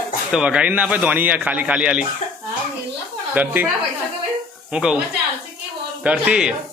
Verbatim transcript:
તો વગાડી ના આપે ધોની યાર ખાલી ખાલી આલી ધરતી હું કહું ધરતી